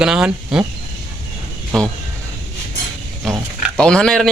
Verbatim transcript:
ganahan. Oh. Oh. Oh. Paunahan na rin